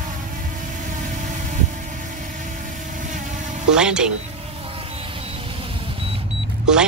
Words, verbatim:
Landing.